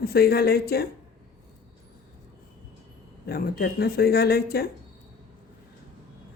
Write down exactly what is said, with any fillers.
सई घालायच्या, यामध्ये त्यातनं सई घालायच्या